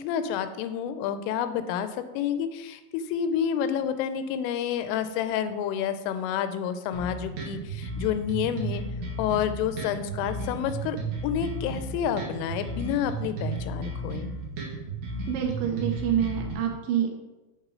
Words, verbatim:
ना चाहती हूँ अ, क्या आप बता सकते हैं कि किसी भी मतलब होता है नहीं कि नए अ, शहर हो या समाज हो, समाज की जो नियम है और जो संस्कार समझकर उन्हें कैसे अपनाएं बिना अपनी पहचान खोए? बिल्कुल, देखिए मैं आपकी